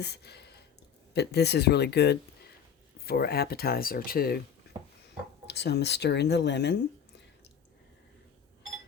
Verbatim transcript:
But this is really good for appetizer too. So I'm going to stir in the lemon.